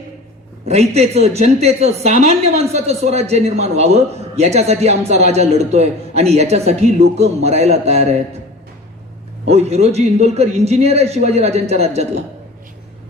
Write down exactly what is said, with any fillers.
रयतेचं, जनतेचं, सामान्य माणसाचं स्वराज्य निर्माण व्हावं याच्यासाठी आमचा राजा लढतोय आणि याच्यासाठी लोक मरायला तयार आहेत. हो, हिरोजी इंदोलकर इंजिनियर आहे शिवाजी राजांच्या राज्यातला.